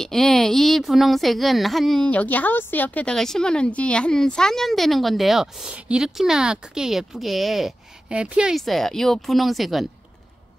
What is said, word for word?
예, 이 분홍색은 한 여기 하우스 옆에다가 심어놓은 지 한 사 년 되는 건데요. 이렇게나 크게 예쁘게 예, 피어 있어요. 이 분홍색은.